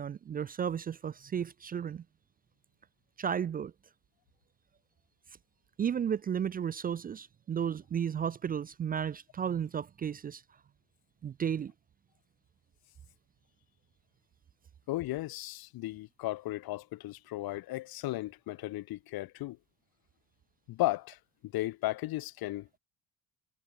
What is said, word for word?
on their services for safe children, childbirth. Even with limited resources, those these hospitals manage thousands of cases daily. Oh, yes, the corporate hospitals provide excellent maternity care too. But their packages can